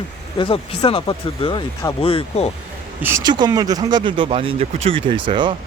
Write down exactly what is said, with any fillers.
그래서 비싼 아파트들 다 모여 있고, 이 신축 건물들 상가들도 많이 이제 구축이 돼 있어요.